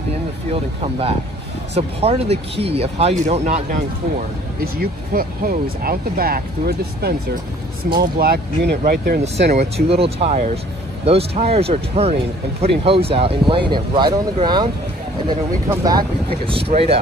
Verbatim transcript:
at the end of the field and come back. So part of the key of how you don't knock down corn is you put hose out the back through a dispenser, small black unit right there in the center with two little tires. Those tires are turning and putting hose out and laying it right on the ground, and then when we come back, we pick it straight up.